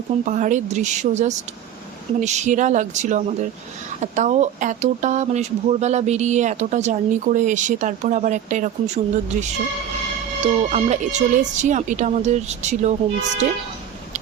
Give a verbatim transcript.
এখন পাহাড়ের দৃশ্য জাস্ট মানে সেরা লাগছিল আমাদের। আর তাও এতটা মানে ভোরবেলা বেরিয়ে এতটা জার্নি করে এসে তারপর আবার একটা এরকম সুন্দর দৃশ্য। তো আমরা চলে এসেছি, এটা আমাদের ছিল হোমস্টে।